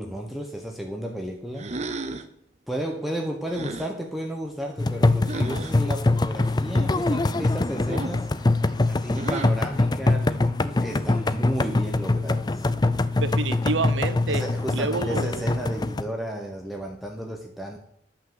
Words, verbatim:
Los monstruos, esa segunda película. Puede, puede, puede gustarte, puede no gustarte, pero lo que es la fotografía, esas escenas así panorámicas, están muy bien logradas. Definitivamente. O sea, justamente luego... esa escena de Ghidorah levantando los titanes.